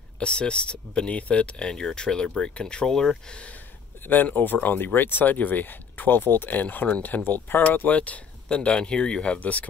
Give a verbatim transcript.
assist beneath it and your trailer brake controller. Then over on the right side you have a twelve volt and one hundred ten volt power outlet. Then down here you have this